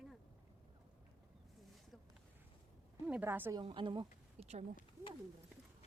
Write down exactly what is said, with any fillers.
May braso yung ano mo, picture mo. May braso.